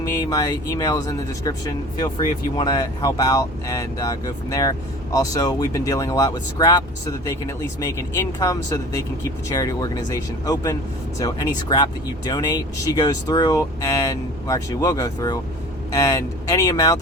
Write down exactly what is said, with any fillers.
Me, my email is in the description. Feel free if you want to help out and uh, go from there. Also, we've been dealing a lot with scrap so that they can at least make an income so that they can keep the charity organization open. So any scrap that you donate, she goes through and, well, actually will go through, and any amount